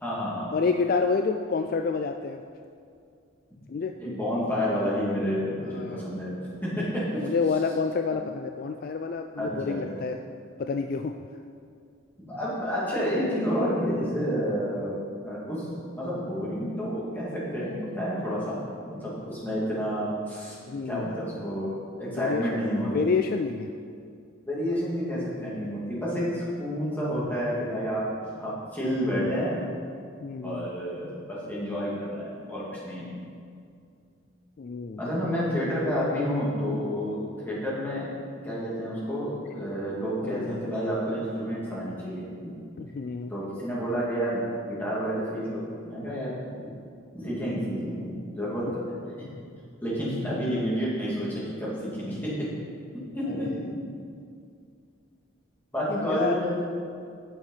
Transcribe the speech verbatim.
हाँ और एक गिटार वो है जो कॉन्सर्ट में बजाते हैं, समझे? बॉन फायर वाला ही मेरे मुझे पसंद है। मुझे वो वाला कॉन्सर्ट वाला पसंद है, बॉन फायर वाला मुझे अच्छा बोरिंग लगता है, पता नहीं क्यों। अब अच्छा एक चीज और है जैसे अ, उस मतलब बोरिंग तो कह सकते हैं, होता है थोड़ा सा, मतलब उसमें इतना क्या हम्म, बोलते हैं उसको, एक्साइटमेंट वेरिएशन नहीं होती। वेरिएशन नहीं है। वेरिएशन भी कह सकते हैं नहीं होती, बस एक सुकून सा होता है कि भाई आप आप चिल बैठे हैं हम्म और बस एंजॉय कर रहे हैं और कुछ नहीं है। हम्म अच्छा ना, मैं थिएटर का आदमी हूँ तो थिएटर में क्या कहते हैं उसको, अ, लोग कहते हैं कि भाई आपको इंस्ट्रूमेंट्स आने चाहिए। हम्म तो किसी ने बोला कि यार गिटार वगैरह सीख लो, मैं कहा यार सीखेंगे सीखेंगे, जरूरत तो है भाई, लेकिन अभी इमीडिएट नहीं सोचे कि कब सीखेंगे। अरे बाकी यार, कॉलेज में